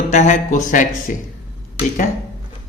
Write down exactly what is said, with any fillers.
होता है कोसेक से, ठीक है।